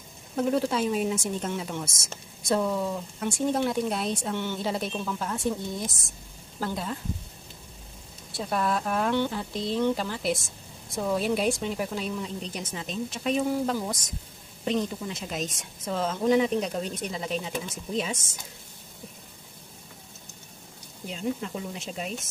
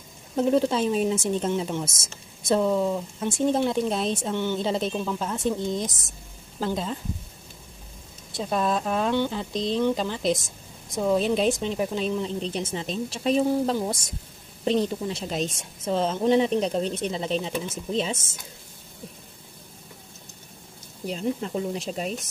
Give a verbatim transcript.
Magluluto tayo ngayon ng sinigang na bangus. So, ang sinigang natin guys, ang ilalagay kong pampaasim is mangga, tsaka ang ating kamatis. So, yan guys, prepare ko na yung mga ingredients natin. Tsaka yung bangus, prinito ko na siya guys. So, ang una natin gagawin is ilalagay natin ang sibuyas. Yan, nakulo na siya guys.